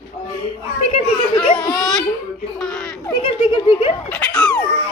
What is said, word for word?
Tigil, tigil, tigil. Tigil, tigil, tigil.